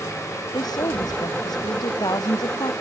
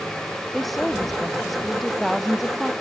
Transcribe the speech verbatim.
Peki, oldukça. Duygusal, hani, ufak